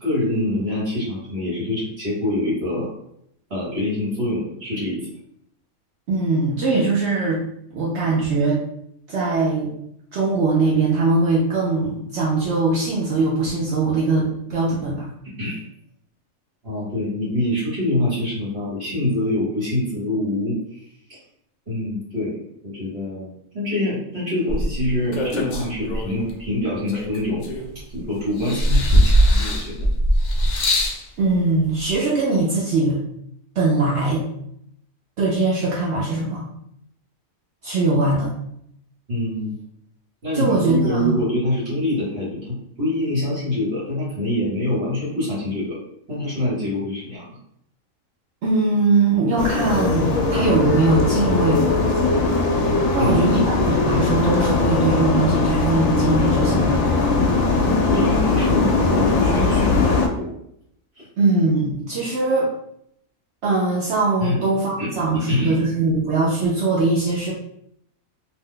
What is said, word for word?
个人能量气场可能也是对这个结果有一个呃决定性的作用的，是这个意思吧？嗯，这也就是我感觉在中国那边他们会更讲究信则有，不信则无的一个标准吧。啊，对你你说这句话确实很有道理，信则有，不信则无。嗯，对，我觉得，但这样，但这个东西其实这句话是凭凭表现出那种怎么说主观性还是挺强的，我觉得。嗯，其实跟你自己本来对这件事的看法是什么是有关的。嗯，那就我觉你一个人如得，果对他是中立的态度，他不一定相信这个，但他可能也没有完全不相信这个，那他出来的结果会是什么样的？嗯，要看他有没有敬畏我。但我觉得一般人还是都是会对这种东西产生一种敬畏之心的。你看他是某种玄学。嗯，其实，嗯，像东方讲述的，就是你不要去做的一些事